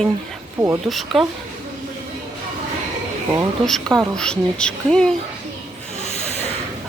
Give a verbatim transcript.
Подушка, подушка, рушнички.